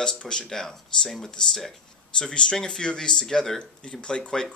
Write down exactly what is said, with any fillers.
just push it down. Same with the stick. So if you string a few of these together, you can play quite